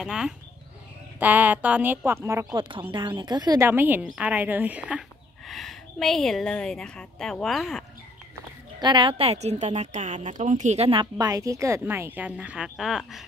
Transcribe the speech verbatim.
นะแต่ตอนนี้กวักมรกตของดาวเนี่ยก็คือดาวไม่เห็นอะไรเลยค่ะไม่เห็นเลยนะคะแต่ว่าก็แล้วแต่จินตนาการนะก็บางทีก็นับใบที่เกิดใหม่กันนะคะก็